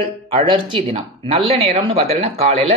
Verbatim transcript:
அழற்சி தினம். நல்ல நேரம்னு பார்த்தீங்கன்னா காலையில்